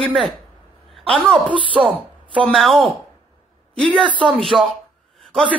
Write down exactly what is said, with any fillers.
men. I know put some from my own. You get some, sure. Because if